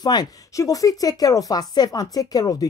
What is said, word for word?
fine. She go fit take care of herself and take care of the